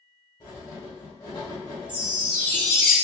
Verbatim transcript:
(no speech)